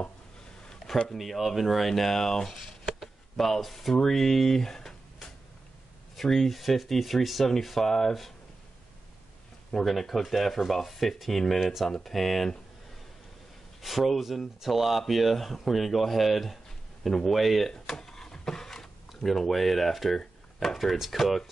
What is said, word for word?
Prepping the oven right now. About three, three fifty, three seventy-five. We're gonna cook that for about fifteen minutes on the pan. Frozen tilapia, we're gonna go ahead and weigh it. I'm gonna weigh it after after it's cooked.